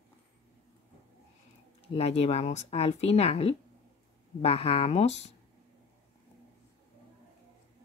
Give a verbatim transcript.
La llevamos al final, bajamos